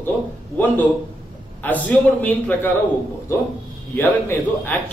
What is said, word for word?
ಒಂದು ಅಸ್ಯೂಮ್ಡ್ ಮೀನ್ ಪ್ರಕಾರ ಹೋಗ್ಬಹುದು, ಎರಡನೇದು